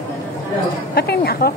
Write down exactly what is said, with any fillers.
Patingin ako.